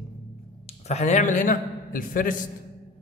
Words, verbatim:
فهنعمل هنا الفيرست